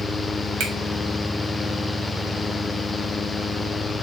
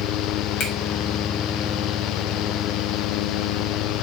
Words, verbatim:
(no speech)